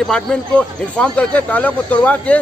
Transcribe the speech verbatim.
department को inform करके तालों को तोड़वा के